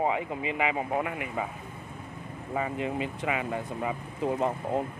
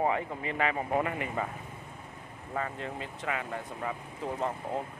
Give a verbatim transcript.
Hỏi còn miền Nam bằng bốn này bà lan dương miền tràn là sầm rạp tuổi bọc ôn